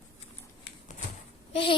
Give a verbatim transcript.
Hey.